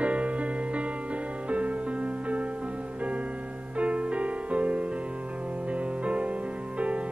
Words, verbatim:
(no speech)